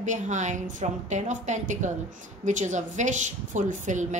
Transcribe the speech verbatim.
behind from Ten of Pentacles, which is a wish fulfillment.